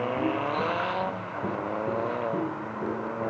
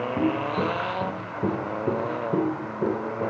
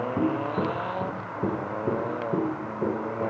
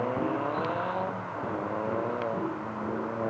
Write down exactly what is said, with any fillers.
(no speech)